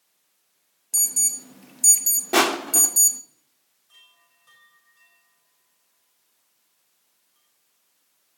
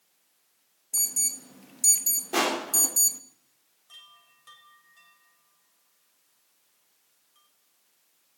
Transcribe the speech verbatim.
(no speech)